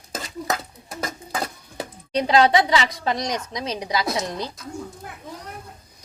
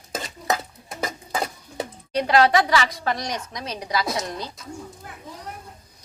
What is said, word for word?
దీని తర్వాత ద్రాక్ష పండ్లు వేసుకున్నాం, ఎండు ద్రాక్షలని.